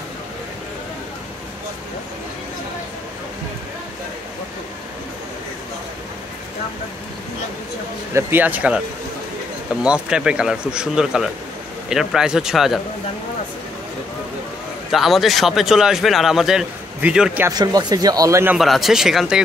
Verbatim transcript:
এটা পেঁয়াজ কালার, এটা মফ টাইপের কালার, খুব সুন্দর কালার। এটার প্রাইস হচ্ছে ছয় হাজার। তো আমাদের শপে চলে আসবেন, আর আমাদের ভিডিওর ক্যাপশন বক্সে যে অনলাইন নাম্বার আছে সেখান থেকে